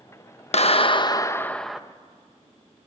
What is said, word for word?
(no speech)